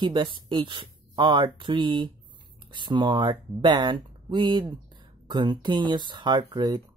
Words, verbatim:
T B E S H R three Smart Band with continuous heart rate